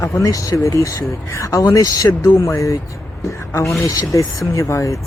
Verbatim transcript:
А вони ще вирішують, а вони ще думають, а вони ще десь сумніваються.